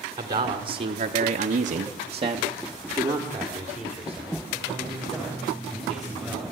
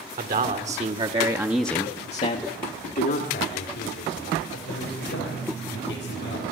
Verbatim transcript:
Abdallah seeing her very uneasy, said, "Do not threaten teachers."